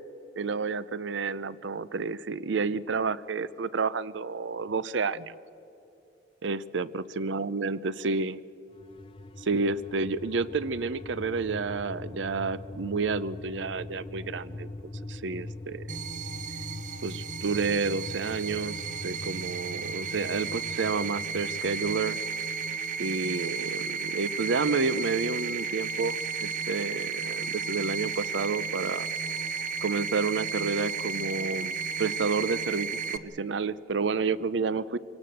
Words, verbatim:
y luego ya terminé en la automotriz y, y allí trabajé, estuve trabajando doce años, este, aproximadamente, sí. Sí, este, yo, yo terminé mi carrera ya, ya muy adulto, ya, ya muy grande, entonces sí, este, pues duré doce años, este, como, o sea, el puesto se llama Master Scheduler y, y pues ya me dio, me dio un tiempo, este, desde el año pasado para comenzar una carrera como prestador de servicios profesionales, pero bueno, yo creo que ya me fui